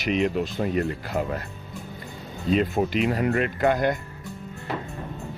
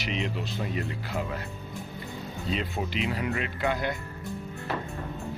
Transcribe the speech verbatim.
ये दोस्तों ये लिखा हुआ है, ये फोर्टीन हंड्रेड का है